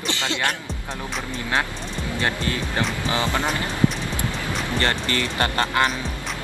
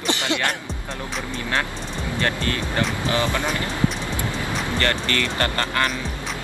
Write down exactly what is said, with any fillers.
Kalian kalau berminat menjadi apa namanya menjadi tataan